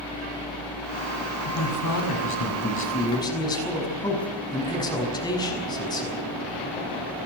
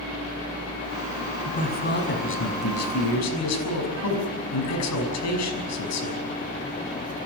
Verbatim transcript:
My Father has not these views. He is full of hope and exaltation, said Satan.